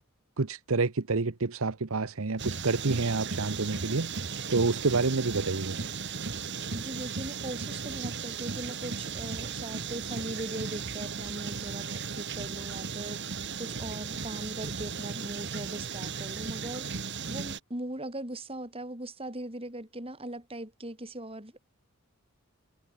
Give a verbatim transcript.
कुछ तरह की तरह के टिप्स आपके पास हैं या कुछ करती हैं आप शांत होने के लिए? तो उसके बारे में भी बताइए मुझे। जी देखिए, मैं कोशिश तो बहुत करती हूँ कि मैं कुछ अ, शायद कोई फ़नी वीडियो देखकर अपना मूड थोड़ा ठीक कर लूँ या फिर कुछ और काम करके अपना मूड थोड़ा डिस्ट्रैक्ट कर लूँ। मगर वो मूड अगर गुस्सा होता है, वो गुस्सा धीरे-धीरे करके ना अलग टाइप के किसी और